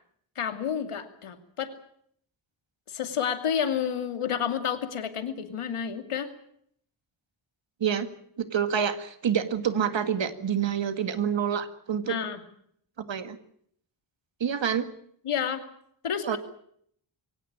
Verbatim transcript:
kamu nggak dapet sesuatu yang udah kamu tahu kejelekannya kayak gimana, ya udah. Ya, betul. Kayak tidak tutup mata, tidak denial, tidak menolak untuk nah. apa ya? Iya kan? Iya. Terus so